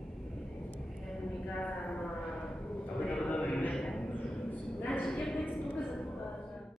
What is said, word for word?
ми каза, ама... Значи, тя, които тук за